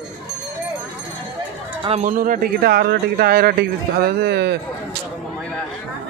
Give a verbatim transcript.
ஆனால் முந்நூறுரூவா ticket, ஆறுரூவா ticket, ஆயிரரூவா டிக்கெட், அதாவது